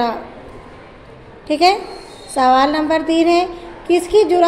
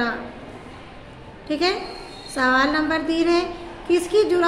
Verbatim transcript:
ठीक है। सवाल नंबर तीन है, किसकी जुरा